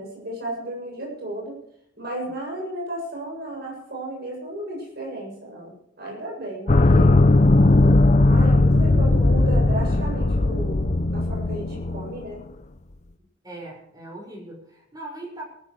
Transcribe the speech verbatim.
Se deixasse dormir o dia todo, mas na alimentação, na, na fome mesmo, eu não vi diferença, não. Ainda bem, porque ai, muito tempo muda drasticamente o, a forma que a gente come, né? É, é horrível. Não, e tá